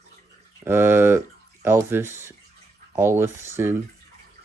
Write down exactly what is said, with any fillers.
Uh, Elvis Olafson.